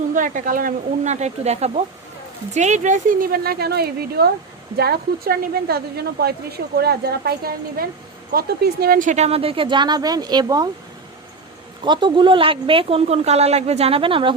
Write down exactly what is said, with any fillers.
সুন্দর একটা কালার। আমি ওড়নাটা একটু দেখাবো। যেই ড্রেসই নেবেন না কেন এই ভিডিওর, যারা খুচরা নেবেন তাদের জন্য পঁয়ত্রিশশো করে, আর যারা পাইকারি নেবেন কত পিস নেবেন সেটা আমাদেরকে জানাবেন এবং কতগুলো লাগবে, কোন কোন কালার লাগবে জানাবেন। আমরা